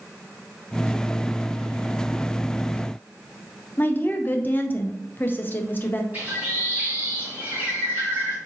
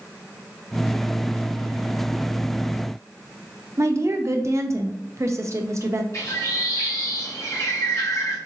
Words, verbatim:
My dear good Danton, persisted Mister Bentley.